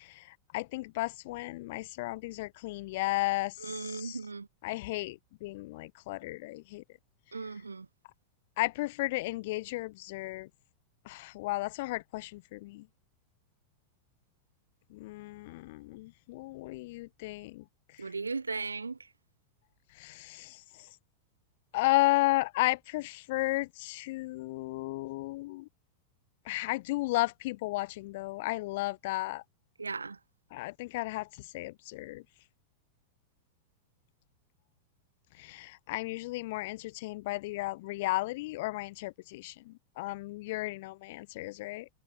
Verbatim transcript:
I think best when my surroundings are clean. Yes. Mm-hmm. I hate being like cluttered. I hate it. Mm-hmm. I prefer to engage or observe. Wow, that's a hard question for me. Mm, well, what do you think? What do you think? Uh, I prefer to. I do love people watching though. I love that. Yeah. I think I'd have to say observe. I'm usually more entertained by the real- reality or my interpretation. Um, you already know my answers, right?